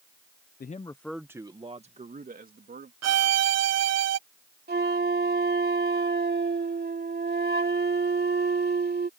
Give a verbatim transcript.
The hymn referred to lauds Garuda as the bird of